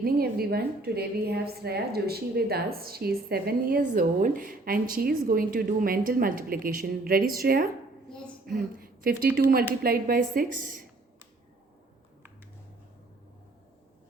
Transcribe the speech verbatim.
Good evening everyone. Today we have Shreya Joshi with us. She is seven years old and she is going to do mental multiplication. Ready, Shreya? Yes. fifty-two multiplied by six.